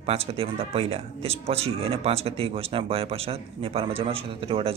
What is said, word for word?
पाँच गतेभन्दा पहिला त्यसपछि हैन पाँच गते घोषणा भए पश्चात नेपालमा जम्मा सतहत्तर वटा